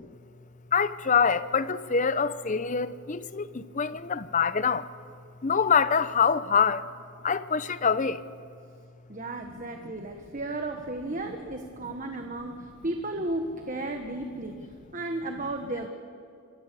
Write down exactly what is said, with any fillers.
I try, but the fear of failure keeps me echoing in the background. No matter how hard I push it away. Yeah, exactly. That fear of failure is common among people who care deeply and about their